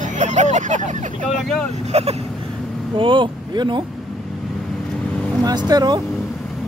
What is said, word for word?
Ikaw lang yun. Oo, oh, yun oh. Master oh.